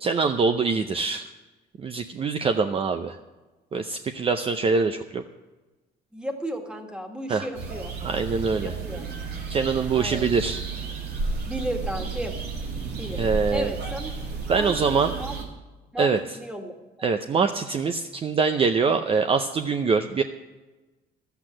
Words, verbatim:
Kenan Doğulu iyidir. Müzik müzik adamı abi. Böyle spekülasyon şeyleri de çok yok. Yapıyor kanka. Bu işi Heh. yapıyor. Aynen öyle. Yapıyor. Kenan'ın bu işi bilir. Bilir kankim. Bilir. Ee, evet. Sen... Ben o zaman... Mart, evet. Evet. Mart hitimiz kimden geliyor? Ee, Aslı Güngör. Bir